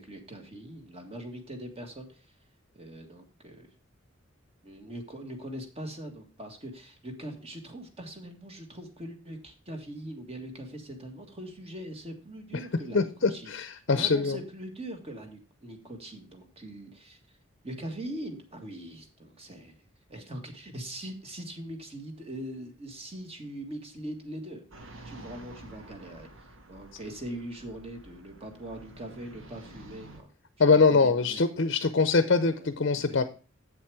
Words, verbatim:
le café. La majorité des personnes euh, donc, euh, ne, co- ne connaissent pas ça. Donc, parce que le café, je trouve, personnellement, je trouve que le caféine ou bien le café, c'est un autre sujet et c'est plus dur que la nicotine. Vraiment, c'est Absolument. plus dur que la ni- nicotine. Donc, euh, le caféine, ah oui, donc c'est. et donc, si, si tu mixes les, euh, si tu mixes les, les deux, tu vraiment tu vas galérer. Donc, essaye une journée de ne pas boire du café, ne pas fumer. Bon, Ah tu bah vas non, non, je te, galérer. je te conseille pas de, de commencer par